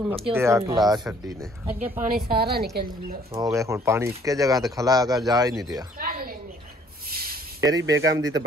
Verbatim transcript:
ਅੱਗੇ ਆ ਕਲਾ ਛੱਡੀ ਨੇ ਅੱਗੇ ਪਾਣੀ ਸਾਰਾ ਨਿਕਲ ਜਾਂਦਾ ਹੋ ਵੇ ਹੁਣ ਪਾਣੀ ਇੱਕੇ ਜਗ੍ਹਾ ਤੇ ਖਲਾ ਹੈਗਾ ਜਾ ਹੀ ਨਹੀਂ ਰਿਹਾ ਤੇਰੀ ਬੇਗਮ ਦੀ